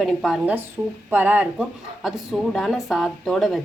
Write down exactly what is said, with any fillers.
பண்ணி பாருங்கள், சூப்பராக இருக்கும். அது சூடான சாதத்தோடு வச்சு